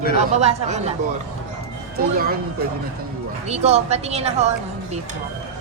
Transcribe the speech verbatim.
Oh, bawasan mo lang. Kailangan mo pwede na siyang iwan. Rico, patingin ako ng beef mo.